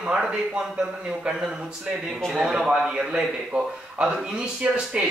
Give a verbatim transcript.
ಮಾಡಬೇಕು ಅಂತಂದ್ರೆ ನೀವು ಕಣ್ಣನ್ನು ಮುಚ್ಚಲೇಬೇಕು, ಮೌನವಾಗಿ ಇರಲೇಬೇಕು. ಅದು ಇನಿಷಿಯಲ್ ಸ್ಟೇಜ್.